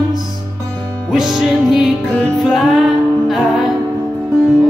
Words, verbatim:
wishing he could fly.